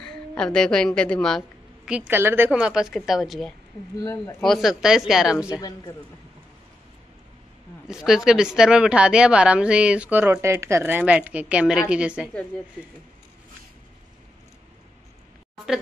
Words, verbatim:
अब देखो इनका दिमाग कि कलर देखो मेरे पास कितना बच गया है। हो सकता है इसके आराम से इसको इसके बिस्तर में बिठा दिया। अब आराम से इसको रोटेट कर रहे हैं बैठ के कैमरे की जैसे।